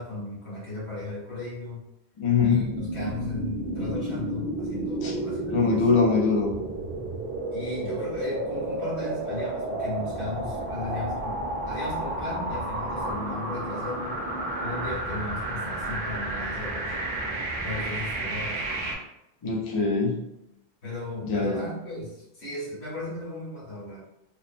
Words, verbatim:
con, con aquella pareja del colegio y Ujú. nos quedamos en, trasnochando, haciendo, haciendo No, muy duro, muy duro. y yo creo que eh, un, un par de veces peleamos porque nos quedamos, pues hacíamos como, hacíamos como un plan y al final nos terminaban por entre hacerlo. Hubo un día que terminamos como hasta las cinco de la mañana solos, todos esos estudiados. Ok, Pero, ya, pero ya. nada, pues sí, es, me parece que es algo muy matador, la verdad.